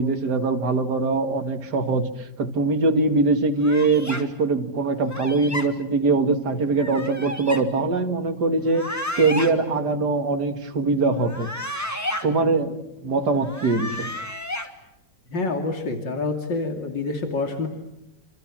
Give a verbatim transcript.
বিদেশে রেজাল্ট ভালো করা অনেক সহজ। তা তুমি যদি বিদেশে গিয়ে বিশেষ করে কোনো একটা ভালো ইউনিভার্সিটি গিয়ে ওদের সার্টিফিকেট অর্জন করতে পারো, তাহলে আমি মনে করি যে ক্যারিয়ার আগানো অনেক সুবিধা হবে। তোমার মতামত কি এই বিষয়ে? হ্যাঁ, অবশ্যই। যারা হচ্ছে বিদেশে পড়াশোনা